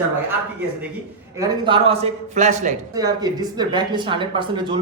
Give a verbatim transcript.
ভাই আর কি কি আছে দেখি। এখানে কিন্তু আরো আছে ফ্ল্যাশ লাইট আর কি ডিসপ্লে ব্রাইটনেস হান্ড্রেড পার্সেন্ট